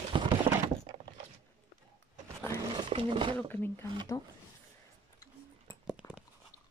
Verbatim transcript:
Miren lo que me encantó.